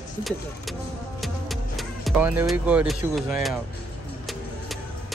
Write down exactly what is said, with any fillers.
Onde we go, the shoes right out.